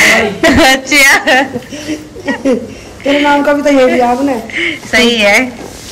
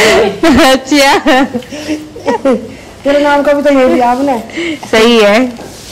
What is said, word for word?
अच्छा, तेरे नाम का भी तो ये भी आपने। सही है।